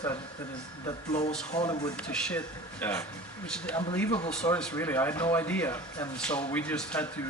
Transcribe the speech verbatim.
That, that, is, that blows Hollywood to shit. Yeah. Which is unbelievable stories, really. I had no idea, and so we just had to